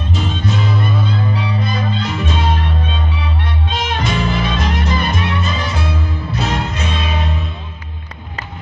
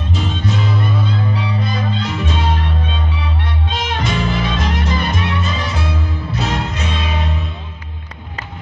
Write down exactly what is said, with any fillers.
(no speech)